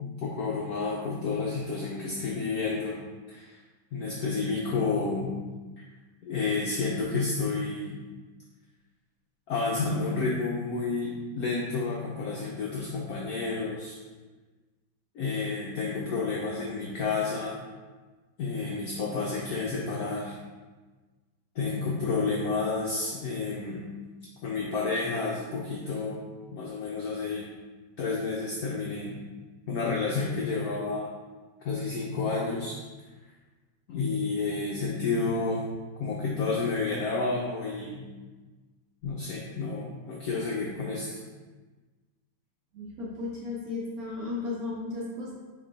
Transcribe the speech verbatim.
un poco abrumada por toda la situación que estoy viviendo. En específico, eh, siento que estoy avanzando a un ritmo muy lento a comparación de otros compañeros. Eh, tengo problemas en mi casa. Eh, mis papás se quieren separar. Tengo problemas em, con mi pareja. Hace poquito, más o menos hace tres meses, terminé una relación que llevaba casi cinco años y he sentido como que todo se me viene abajo y no sé, no, no quiero seguir con esto. Hijo, pucha, sí está, han pasado muchas cosas.